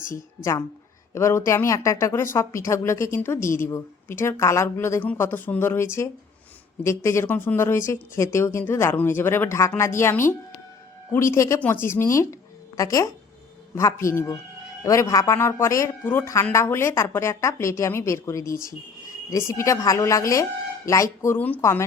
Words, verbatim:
দিচ্ছি জাম। এবার ওতে আমি একটা একটা করে সব পিঠাগুলোকে কিন্তু দিয়ে দিব। পিঠার কালারগুলো দেখুন কত সুন্দর হয়েছে, দেখতে যেরকম সুন্দর হয়েছে খেতেও কিন্তু দারুণ হয়েছে। এবার এবার ঢাকনা দিয়ে আমি কুড়ি থেকে পঁচিশ মিনিট তাকে ভাপিয়ে নিব। এবারে ভাপানোর পরে পুরো ঠান্ডা হলে তারপরে একটা প্লেটে আমি বের করে দিয়েছি। রেসিপিটা ভালো লাগলে লাইক করুন, কমেন্ট